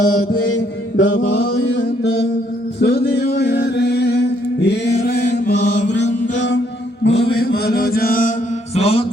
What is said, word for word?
സ്തുതിയുയരെ ഈറൻ മാവൃന്ദം ഭൂമി മനുജ